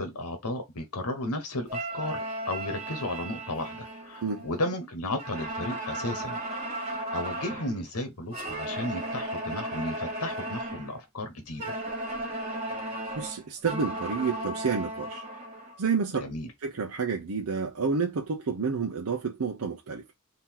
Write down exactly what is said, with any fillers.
الأعضاء بيكرروا نفس الأفكار أو يركزوا على نقطة واحدة، إمم. وده ممكن يعطل الفريق أساسا. أوجههم إزاي بلطف عشان يفتحوا دماغهم يفتحوا دماغهم لأفكار جديدة. بُص، استخدم طريقة توسيع النقاش، زي مثلًا جميل. الفكرة بحاجة جديدة أو إن أنت تطلب منهم إضافة نقطة مختلفة.